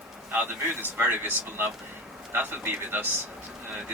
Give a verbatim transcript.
Now the moon is very visible now. That will be with us uh,